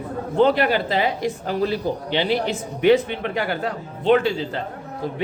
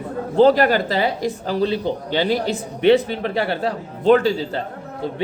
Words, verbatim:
वो क्या करता है, इस अंगुली को यानी इस बेस पिन पर क्या करता है, वोल्टेज देता है। तो